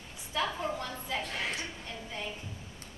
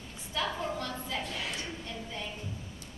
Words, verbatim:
Stop for one second and think,